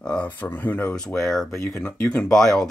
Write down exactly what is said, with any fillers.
uh, from who knows where, but you can you can buy all